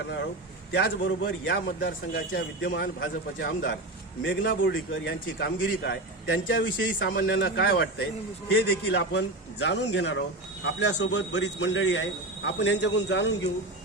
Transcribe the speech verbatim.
करणार आहोत। त्याचबरोबर या मतदारसंघाच्या विद्यमान भाजपचे आमदार मेघना बोर्डीकर यांची कामगिरी काय, त्यांच्याविषयी सामान्यांना काय वाटतंय हे देखील आपण जाणून घेणार आहोत। आपल्यासोबत बरीच मंडळी आहे, आपण यांच्याकडून जाणून घेऊ